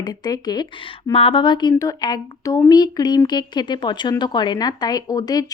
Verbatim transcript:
বার্থডেতে কেক। মা বাবা কিন্তু একদমই ক্রিম কেক খেতে পছন্দ করে না, তাই ওদের